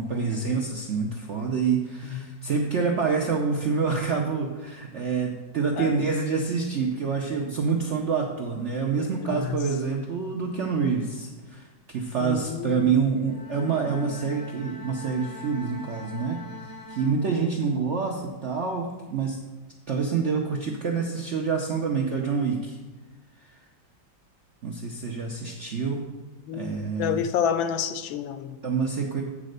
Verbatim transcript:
presença assim, muito foda, e sempre que ele aparece em algum filme eu acabo é, tendo a tendência de assistir, porque eu acho, eu sou muito fã do ator, né? É o mesmo caso, por exemplo, do Keanu Reeves, que faz pra mim um, um, é, uma, é uma, série que, uma série de filmes, no caso, né? Que muita gente não gosta e tal, mas talvez você não deva curtir porque é nesse estilo de ação também, que é o John Wick. Não sei se você já assistiu. É... Já ouvi falar, mas não assisti, não. É uma sequência.